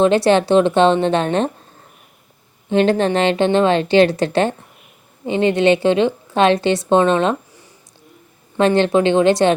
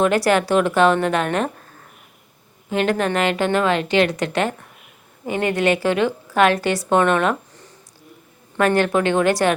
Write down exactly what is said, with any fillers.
കൂടെ ചേർത്ത് കൊടുക്കാവുന്നതാണ്. വീണ്ടും നന്നായിട്ടൊന്ന് വഴറ്റിയെടുത്തിട്ട് ഇനി ഇതിലേക്കൊരു കാൽ ടീസ്പൂണോളം മഞ്ഞൾപ്പൊടി കൂടെ ചേർത്ത്